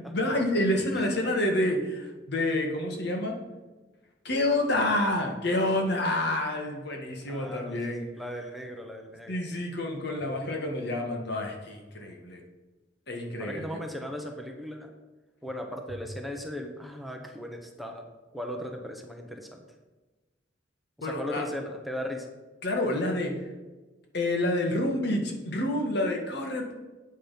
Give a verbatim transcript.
Ay, la escena, la escena de, de, de, ¿cómo se llama? ¿Qué onda? ¿Qué onda? Buenísimo ah, también. La del negro, la del negro. Sí, sí, con, con la máscara cuando llaman. No, es que increíble. Es increíble. Ahora que estamos mencionando esa película, bueno, aparte de la escena esa del, ah, qué buena está, ¿cuál otra te parece más interesante? O sea, bueno, ¿cuál otra escena te da risa? Claro, la de, eh, la del Room Beach, Room, la de corre.